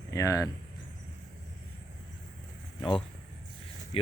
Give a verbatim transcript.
Ayan. Oh.